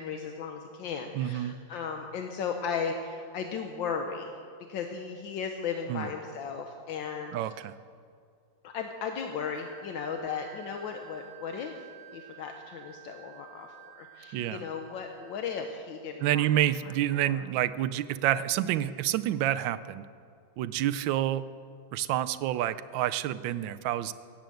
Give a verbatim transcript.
memories as long as he can. Mhm. Um, and so I I do worry because he he is living by Mm. himself, and Okay. I I do worry, you know, that, you know, what what what if he forgot to turn the stove off, or, you Yeah. know, what what if he didn't And then you lock the may front and then, door? like, would you if that something if something bad happened, would you feel responsible, like, "Oh, I should have been there. If I was